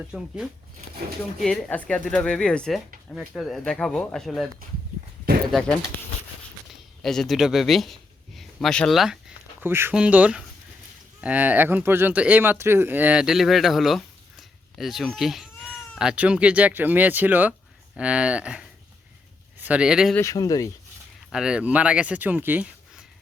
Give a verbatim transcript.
চুমকি চুমকির আজকে দুটো বেবি হয়েছে, আমি একটা দেখাবো। আসলে দেখেন এই যে দুটো বেবি মাশাল্লাহ খুব সুন্দর। এখন পর্যন্ত এই মাত্র ডেলিভারিটা হলো এই যে চুমকি। আর চুমকির যে একটা মেয়ে ছিল, সরি এটা হলো সুন্দরী, আর মারা গেছে চুমকি।